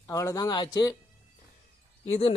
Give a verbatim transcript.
அவ்வளோதாங்க ஆச்சு. இது